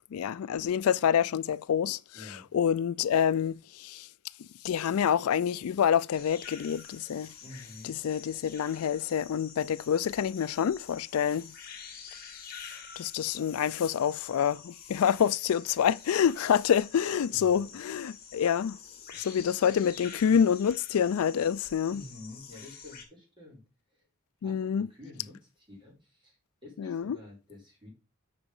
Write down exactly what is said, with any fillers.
ja, also jedenfalls war der schon sehr groß. Mhm. Und ähm, die haben ja auch eigentlich überall auf der Welt gelebt, diese, mhm. diese, diese Langhälse. Und bei der Größe kann ich mir schon vorstellen, dass das einen Einfluss auf, äh, ja, aufs C O zwei hatte. So, ja, so wie das heute mit den Kühen und Nutztieren halt ist. Ja, mhm. Ja, das stimmt, das stimmt. Mhm. Kühe und Nutztiere. Ist das ja. sogar das Hüten?